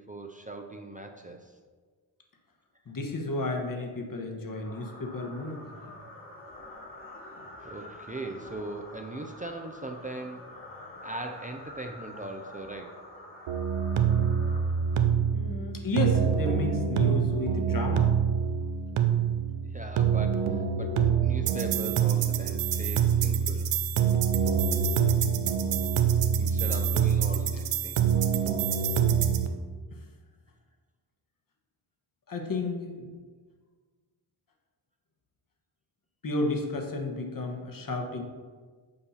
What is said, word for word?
for shouting matches. This is why many people enjoy newspaper more. Okay, so a news channel sometimes add entertainment also, right? Yes, they mix news with drama. Yeah, but but newspapers all the time stay simple instead of doing all these things. I think pure discussion become a shouting.